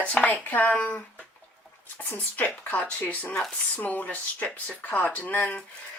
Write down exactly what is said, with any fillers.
to make um, some strip card, choosing up smaller strips of card, and then